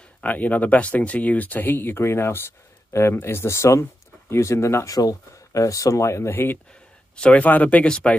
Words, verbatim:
Uh, you know, the best thing to use to heat your greenhouse um, is the sun, using the natural uh, sunlight and the heat. So if I had a bigger space,